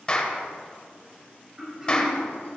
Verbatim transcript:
(no speech)